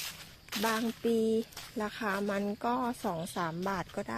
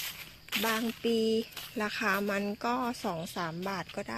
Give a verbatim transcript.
บางปีราคามันก็สองสามบาทก็ได้